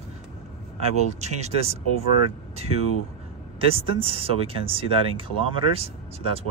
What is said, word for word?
I will change this over to distance so we can see that in kilometers. So that's what